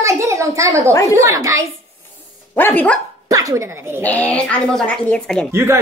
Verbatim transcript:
I did it a long time ago. What, what up, guys? What up, people? Back here with another video. Man, animals are not idiots again. You guys